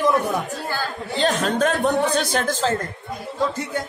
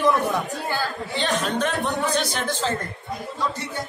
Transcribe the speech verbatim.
बोलो थोड़ा। जी हाँ। ये हंड्रेड वन परसेंट सेटिस्फाइड है तो ठीक है।